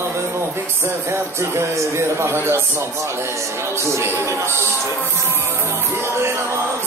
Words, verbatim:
Nummer femtio, wir machen das nochmal, natürlich.